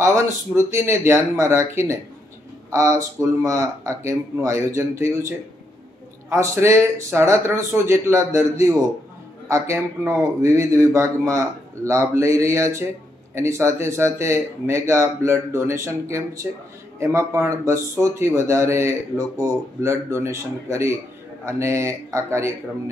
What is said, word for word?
પાવન સ્મૃતિને ધ્યાનમાં રાખીને આ સ્કૂલમાં આ કેમ્પનું આયોજન થયું છે. આશરે સાડા ત્રણસો જેટલા દર્દીઓ આ કેમ્પનો વિવિધ વિભાગમાં લાભ લઈ રહ્યા છે. એની સાથે સાથે મેગા બ્લડ ડોનેશન કેમ્પ છે, એમાં પણ બસોથી વધારે લોકો બ્લડ ડોનેશન કરી અને આ કાર્યક્રમને